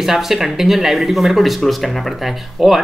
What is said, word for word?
हिसाब से contingent liability को मेरे को डिस्क्लोज करना पड़ता है। और